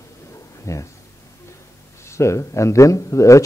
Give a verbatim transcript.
Yes. So, and then the urge